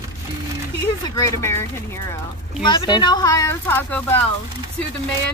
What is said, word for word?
He's a great American hero. He's Lebanon, so Ohio, Taco Bell. To the man